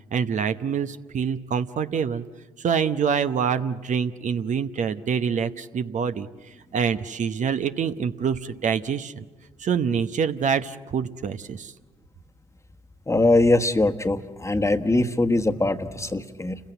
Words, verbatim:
and light meals feel comfortable. So I enjoy warm drink in winter. They relax the body, and seasonal eating improves digestion. So nature guides food choices. Uh, yes, you're true. And I believe food is a part of the self care.